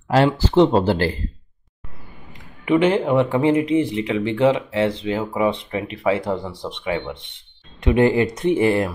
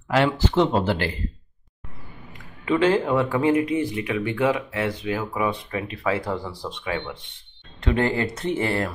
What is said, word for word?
I am Scoop of the Day. Today our community is little bigger as we have crossed twenty-five thousand subscribers. Today at three A M